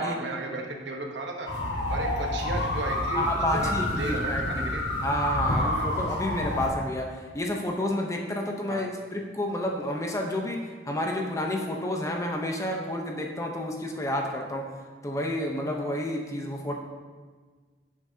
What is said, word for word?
मैं आगे बैठ के टेबल पे खा रहा था और एक बच्चियाँ जो आई थी हाँ बाजी दे रहा है खाने के लिए हाँ हाँ फोटो अभी मेरे पास है भैया। ये सब फोटोज़ में देखता रहता तो मैं इस ट्रिप को मतलब हमेशा जो भी हमारी जो पुरानी फ़ोटोज़ हैं मैं हमेशा खोल के देखता हूँ तो उस चीज़ को याद करता हूँ। तो वही मतलब वही चीज़ वो फोटो